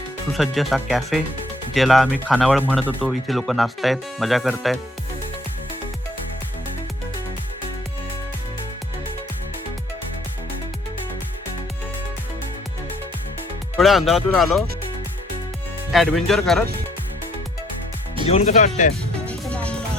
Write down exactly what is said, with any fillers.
सुसज्ज असा कॅफे, ज्याला आम्ही खानावळ म्हणत होतो. इथे लोक नाचतायत, मजा करतायत. थोड्या अंधारातून आलो ऍडव्हेंचर करत. जेवण कसं वाटतंय?